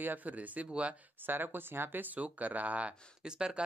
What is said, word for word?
या फिर रिसीव हुआ, सारा कुछ यहाँ पे शो कर रहा है। इस प्रकार